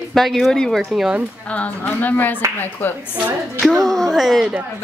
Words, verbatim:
Maggie, what are you working on? Um, I'm memorizing my quotes. Good!